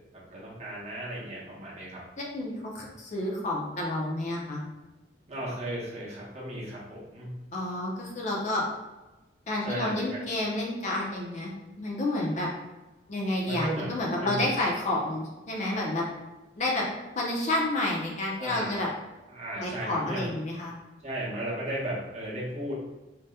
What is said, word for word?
แบบฉันต้องการนะอะไรเงี้ยประมาณนี้ครับแล้วทีนี้เขาซื้อของกับเราไหมอะคะอ๋อเคยเคยครับก็มีครับผมอ๋อก็คือเราก็การใช่ที่เราเล่นเกมเล่นการ์ดอย่างเงี้ยมันก็เหมือนแบบยังไงดีอะมันก็มันก็เหมือนแบบมันเราได้ขายของใช่ไหมเหมือนแบบได้แบบคอลเลกชันใหม่ในการที่อาเราจะแบบอาขายใช่ของอะไรครับเนี่ยอย่างงี้ไหมคะใช่เหมือนเราก็ได้แบบเออได้พูด